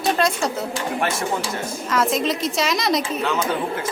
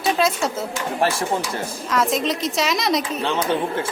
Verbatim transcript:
এটার প্রাইস কত? বাইশশো পঞ্চাশ। আচ্ছা, এগুলো কি চায় না নাকি? না, আমাদের হুক